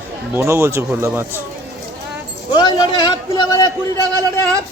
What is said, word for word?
বোনও বলছে ভোলা মাছ।